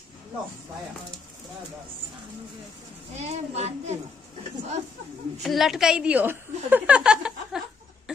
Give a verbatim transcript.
ल भाया ए बांध दे लटकाई दियो।